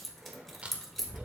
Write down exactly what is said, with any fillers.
(no speech)